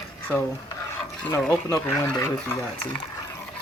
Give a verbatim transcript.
So, you know, open up a window if you got to.